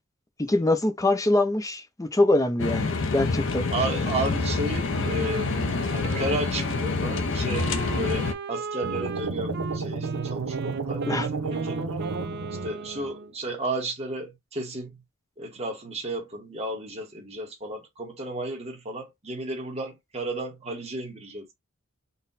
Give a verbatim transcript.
Fikir nasıl karşılanmış? Bu çok önemli yani. Gerçekten. Abi, abi şey e, karar çıkıyor. Şey, böyle askerlere dönüyor. Şey işte çalışmalar. İşte şu şey ağaçları kesin, etrafını şey yapın, yağlayacağız, edeceğiz falan. Komutanım hayırdır falan. Gemileri buradan karadan Halice indireceğiz.